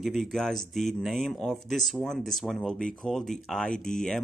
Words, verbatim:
Give you guys the name of this one. This one will be called the I D M